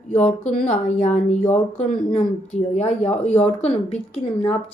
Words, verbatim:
yorgunluğa yani yorgunum diyor ya yorgunum bitkinim ne yapacağım